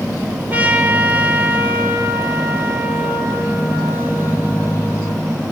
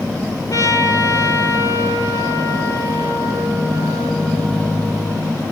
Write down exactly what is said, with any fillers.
(no speech)